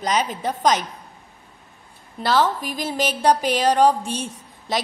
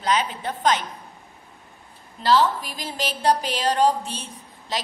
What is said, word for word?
Multiply with the five. Now we will make the pair of these.